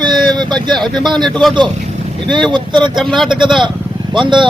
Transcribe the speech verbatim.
ಬಗ್ಗೆ ಅಭಿಮಾನ ಇಟ್ಕೊಂಡು ಇಡೀ ಉತ್ತರ ಕರ್ನಾಟಕದ ಒಂದು